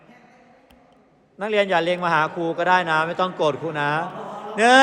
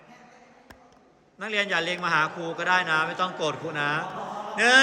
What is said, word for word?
นักเรียนอย่าเล็งมาหาครูก็ได้นะไม่ต้องโกรธครูนะ